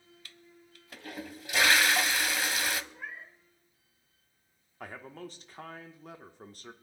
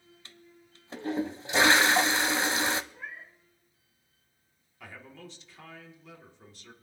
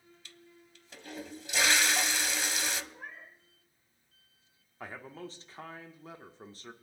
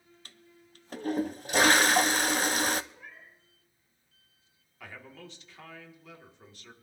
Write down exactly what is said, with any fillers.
I have a most kind letter from Sir